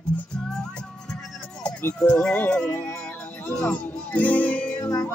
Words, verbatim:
Because